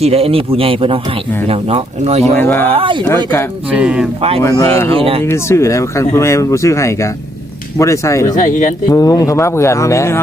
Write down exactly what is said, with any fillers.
ที่ได้อันนี้ผู้ใหญ่เพิ่นเอาให้พี่น้องเนาะน้อยอยู่ว่าเออก็แม่ฝ่ายมันแพงนี่นะมีเงินซื้อแล้วคันผู้ใหญ่เพิ่นบ่ซื้อให้ก็บ่ได้ใช้บ่ได้ใช้คือกันติมุมเข้ามาเพื่อนแหละ